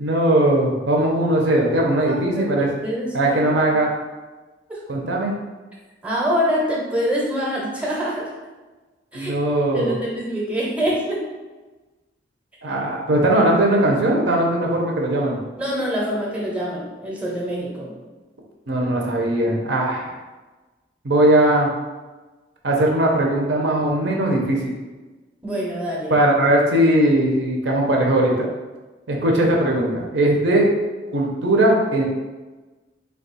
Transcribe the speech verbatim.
No, ¿cómo uno cero? Digamos, no es difícil, pero es para que no me haga. Contame. No. Ah, pero están hablando de una canción, están hablando de una forma que lo llaman. No, no lo sabía. Ah, voy a hacer una pregunta más o menos difícil para ver si, si quedamos parejos ahorita. Escucha esta pregunta. Es de cultura general.